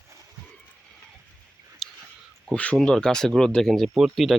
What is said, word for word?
খুব সুন্দর গাছের গ্রোথ দেখেন যে প্রতিটা